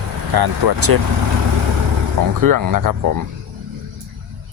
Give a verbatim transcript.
การตรวจเช็คของเครื่องนะครับผม